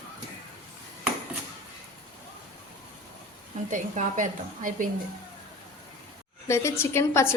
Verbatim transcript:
అంతే, ఇంకా ఆపేద్దాం, అయిపోయింది. ఇప్పుడైతే చికెన్ పచ్చడి